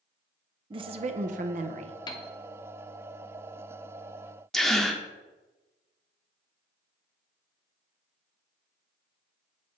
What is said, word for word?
This is written from memory.